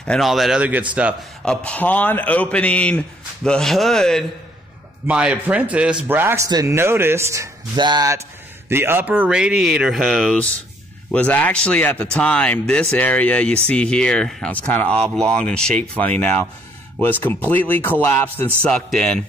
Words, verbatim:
and all that other good stuff. Upon opening the hood, my apprentice, Braxton, noticed that the upper radiator hose was actually, at the time, this area you see here, it's kind of oblong and shaped funny now, was completely collapsed and sucked in.